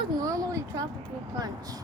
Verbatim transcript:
Normally tropical punch.